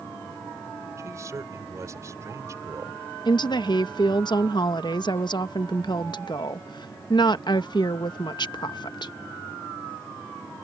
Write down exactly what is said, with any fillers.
She certainly was a strange girl. Into the hayfields on holidays I was often compelled to go, not, I fear, with much profit.